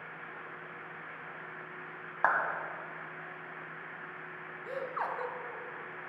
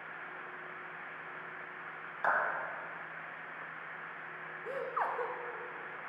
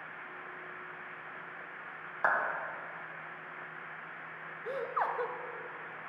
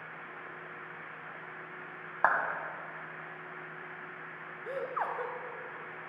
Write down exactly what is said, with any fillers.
(no speech)